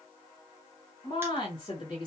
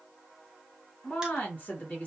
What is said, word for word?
"Come on," said the biggest